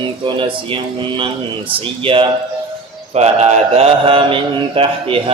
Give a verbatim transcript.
نسيا منسيا فناداها من تحتها